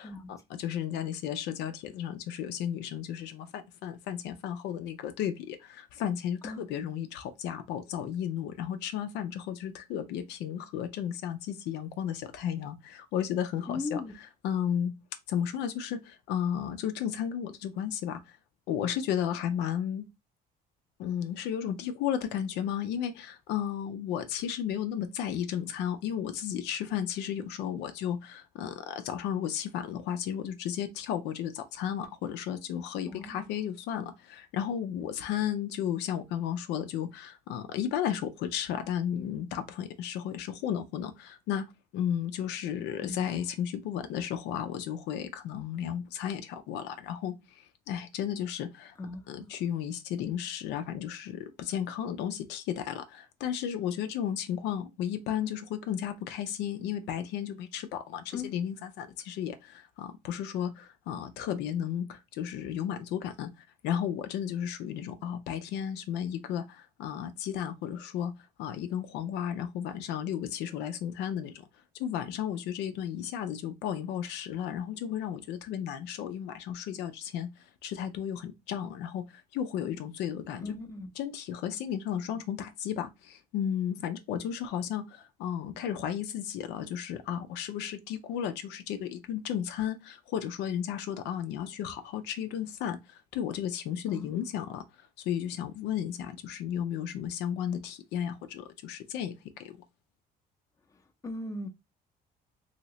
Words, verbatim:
嗯，呃，就是人家那些社交帖子上，就是有些女生就是什么饭饭饭前饭后的那个对比，饭前就特别容易吵架、暴躁易怒，然后吃完饭之后就是特别平和、正向、积极、阳光的小太阳，我就觉得很好笑。嗯。嗯，怎么说呢，就是，呃，就是正餐跟我的这个关系吧，我是觉得还蛮嗯，是有种低估了的感觉吗？因为，嗯，我其实没有那么在意正餐哦，因为我自己吃饭，其实有时候我就，呃，早上如果起晚了的话，其实我就直接跳过这个早餐了，或者说就喝一杯咖哦。啡就算了。然后午餐就像我刚刚说的，就，呃，一般来说我会吃啦，但嗯大部分也时候也是糊弄糊弄。那，嗯，就是在情绪不稳的时候啊，我就会可能连午餐也跳过了，然后，哎，真的就是，嗯。呃，去用一些零食啊，反正就是不健康的东西替代了。但是我觉得这种情况，我一般就是会更加不开心，因为白天就没吃饱嘛，吃些嗯。零零散散的，其实也，啊，不是说，啊，特别能就是有满足感。然后我真的就是属于那种，啊，白天什么一个，啊，鸡蛋，或者说，啊，一根黄瓜，然后晚上六个骑手来送餐的那种。就晚上我觉得这一顿一下子就暴饮暴食了，然后就会让我觉得特别难受，因为晚上睡觉之前吃太多又很胀，然后又会有一种罪恶感，就嗯嗯。身体和心灵上的双重打击吧。嗯，反正我就是好像，嗯，开始怀疑自己了，就是啊，我是不是低估了就是这个一顿正餐，或者说人家说的啊，你要去好好吃一顿饭，对我这个情绪的影哦。响了。所以就想问一下，就是你有没有什么相关的体验呀，或者就是建议可以给我？嗯。